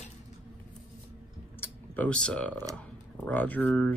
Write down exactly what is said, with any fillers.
Bosa, Rodgers.